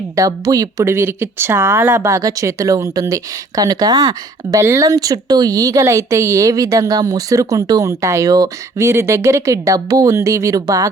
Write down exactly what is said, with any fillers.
డబ్బు ఇప్పుడు వీరికి చాలా బాగా చేతిలో ఉంటుంది. కనుక బెల్లం చుట్టూ ఈగలైతే ఏ విధంగా ముసురుకుంటూ ఉంటాయో వీరి దగ్గరికి డబ్బు ఉంది, వీరు బాగా